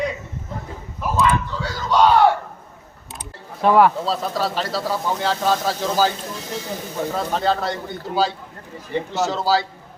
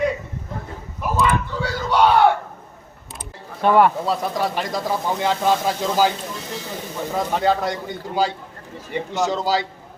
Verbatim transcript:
सव्वा सव्वा सतरा साडे सतरा पावणे अठरा अठराशे रुपये सतरा साडे अठरा एकोणीस रुपये एकवीसशे रुपये